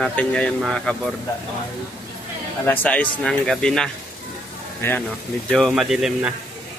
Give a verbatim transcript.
Natin ngayon mga kaborda ay alas sais ng gabi na. Ayan o, oh, medyo madilim na.